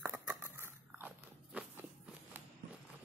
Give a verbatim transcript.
(no speech)